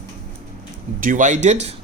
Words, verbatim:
divided